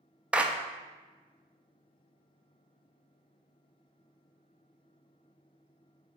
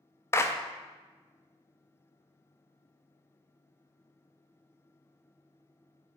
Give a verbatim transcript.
(no speech)